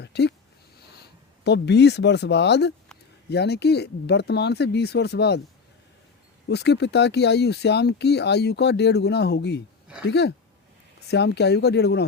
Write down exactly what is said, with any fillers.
ठीक। तो बीस वर्ष बाद, यानी कि वर्तमान से बीस वर्ष बाद उसके पिता की आयु श्याम की आयु का डेढ़ गुना होगी। ठीक है, श्याम की आयु का डेढ़ गुना